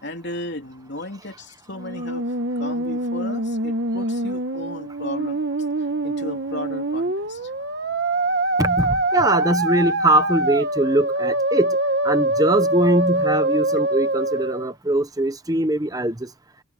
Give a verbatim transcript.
And uh, knowing that so many have come before us, it puts your own problems into a broader context. Yeah, that's really powerful way to look at it. I'm just going to have you some reconsider an approach to history. Maybe I'll just